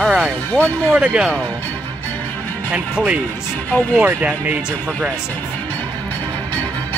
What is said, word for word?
Alright, one more to go. And please, award that major progressive.